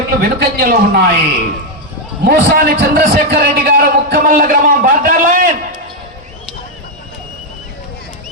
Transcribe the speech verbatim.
వెనుకంజలో ఉన్నాయి. మూసాని చంద్రశేఖర్ రెడ్డి గారు ముక్కమల్ల గ్రామం బార్డర్ లైన్